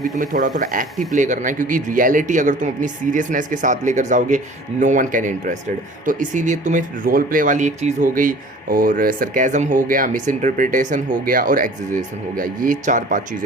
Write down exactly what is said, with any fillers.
भी तुम्हें थोड़ा थोड़ा एक्ट ही प्ले करना है, क्योंकि रियलिटी अगर तुम अपनी सीरियसनेस के साथ लेकर जाओगे नो वन कैन इंटरेस्टेड। तो इसीलिए तुम्हें रोल प्ले वाली एक चीज़ हो गई, और सरकाज़म हो गया, मिस इंटरप्रिटेशन हो गया, और एग्जेजरेशन हो गया। ये चार पांच चीज़ें